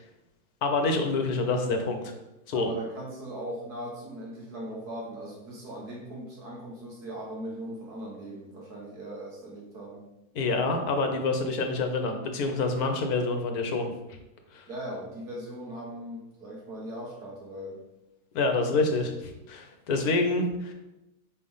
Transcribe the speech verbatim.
aber nicht unmöglich und das ist der Punkt. Aber So, da kannst du auch nahezu unendlich lang drauf warten. Also bis du an dem Punkt ankommst, wirst du ja aber Millionen von anderen Leben wahrscheinlich eher erst erlebt haben. ja, aber an die wirst du dich ja nicht erinnern, beziehungsweise manche Versionen von dir schon. Ja, ja, und die Versionen haben, sag ich mal, die Arschkarte, weil Ja, das ist richtig. Deswegen.